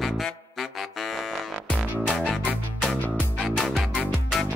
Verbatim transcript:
(no speech)